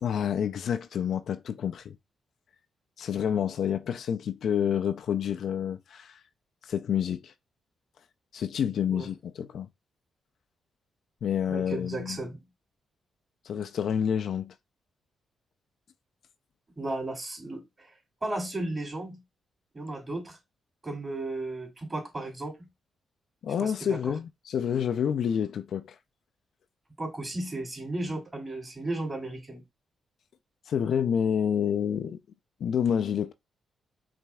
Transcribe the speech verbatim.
Ah, exactement, t'as tout compris. C'est vraiment ça. Il n'y a personne qui peut reproduire euh, cette musique, ce type de Ouais. musique en tout cas. Mais euh, Michael Jackson. ça restera une légende. La, la s- pas la seule légende, il y en a d'autres, comme euh, Tupac par exemple. Je sais pas Ah, si tu es c'est vrai, d'accord. c'est vrai, j'avais oublié Tupac. Tupac aussi, c'est c'est une légende, amé- c'est une légende américaine. C'est vrai, mais dommage, il est